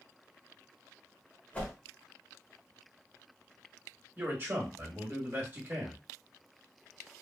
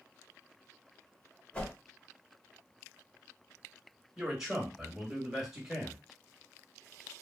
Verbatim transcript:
You're a chump, and will do the best you can.